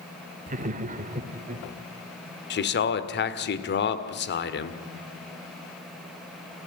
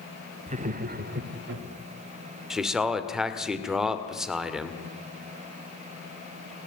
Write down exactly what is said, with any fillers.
She saw a taxi draw up beside him.